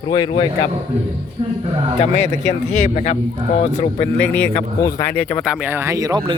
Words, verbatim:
รวยรวยกับเจ้าแม่ตะเคียนเทพนะครับก็สรุปเป็นเลขนี้ครับโค้งสุดท้ายเดียวจะมาตามให้อีกรอบนึง